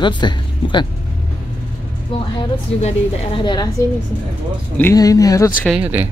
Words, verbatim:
Harrods deh, bukan? Mau Harrods juga di daerah-daerah sini sih. Iya, ini Harrods kayaknya deh.